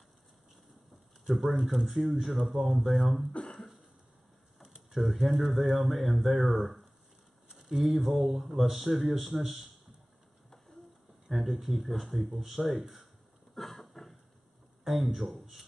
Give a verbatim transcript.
to bring confusion upon them, to hinder them in their evil lasciviousness, and to keep his people safe. Angels